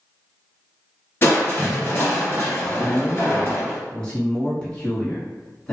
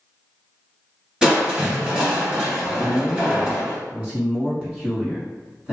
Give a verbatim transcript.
You know, was he more peculiar